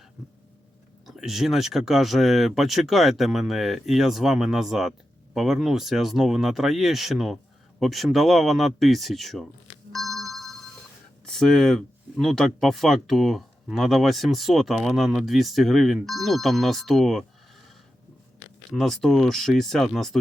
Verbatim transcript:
Жіночка каже, почекайте мене, і я з вами назад. Повернувся я знову на Троєщину. В общем, дала вона тисячу. Це, ну так, по факту, надо вісімсот, а вона на двісті гривень, ну там на сто, на сто шістдесят, на сто